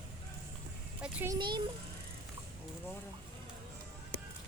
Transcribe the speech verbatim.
What's your name? Aurora.